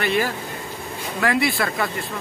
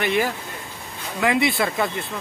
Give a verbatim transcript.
रही है मेहंदी सर्कस जिसमें